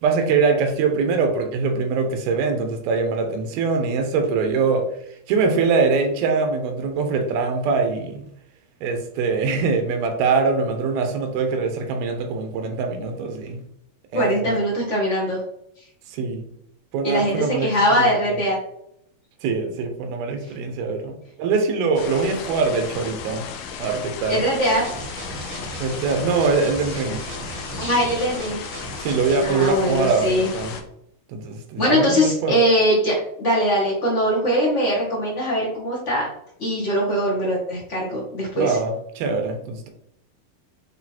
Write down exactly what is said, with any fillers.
vas a querer al castillo primero porque es lo primero que se ve, entonces te va a llamar la atención y eso, pero yo, yo me fui a la derecha, me encontré un cofre trampa y este, me mataron, me mandaron a una zona, tuve que regresar caminando como en cuarenta minutos y Cuarenta eso, minutos caminando. sí, fue Y la una, fue gente una se mala quejaba de experiencia. R T A. Sí, sí, fue una mala experiencia verlo. Tal vez sí lo, lo voy a jugar, de hecho, ahorita, a ver qué tal. R T A. Ya, no, es es de Infinite. Ajá, el Elden. Sí, lo voy a, lo voy Ah, a bueno, jugar a ver qué sí. tal. Entonces, este, Bueno, igual yo lo entonces, juego. eh, ya, dale, dale. Cuando lo juegues me recomiendas a ver cómo está y yo lo juego, me lo descargo Va, después. va, chévere. Entonces,